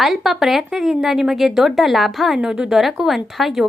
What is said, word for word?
ಅಲ್ಪ ಪ್ರಯತ್ನದಿಂದ ನಿಮಗೆ ದೊಡ್ಡ ಲಾಭ ಅನ್ನೋದು ದೊರಕುವಂಥ ಯೋಗ